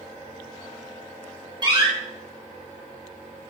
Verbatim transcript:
(no speech)